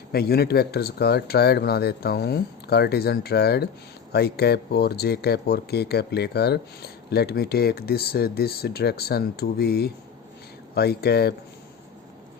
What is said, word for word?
मैं unit vectors का triad बना देता हूँ, कार्टेशियन ट्रायड, आई कैप और जे कैप और के कैप लेकर। Let me take this this direction to B I cap